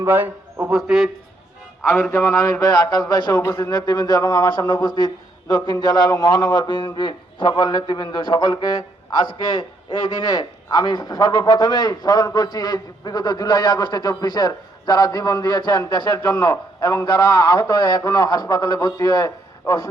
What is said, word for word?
ভাই উপস্থিত, আমির জামান আমির ভাই, আকাশ ভাই সহ উপস্থিত নেতৃবৃন্দ এবং আমার সামনে উপস্থিত দক্ষিণ জেলা এবং মহানগর বিএনপির সকল নেতৃবৃন্দ, সকলকে আজকে এই দিনে আমি সর্বপ্রথমেই স্মরণ করছি এই বিগত জুলাই আগস্টে চব্বিশের যারা জীবন দিয়েছেন দেশের জন্য এবং যারা আহত হয়ে এখনো হাসপাতালে ভর্তি হয়ে